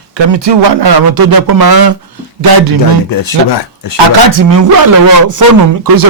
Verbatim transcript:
kẹ́mítì wà lára àwọn tó jẹ́ pé máa ń gáàdì mi àkáǹtì mi wà lọ́wọ́ fóònù mi kò ṣe